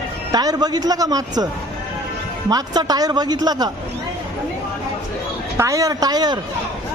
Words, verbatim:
Tyre बघितलं का मागचं? मागचा टायर बघितला का? Tyre tyre